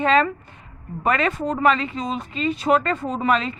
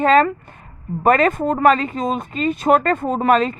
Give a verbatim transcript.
है बड़े food molecules की छोटे फूड मॉलिक्यूल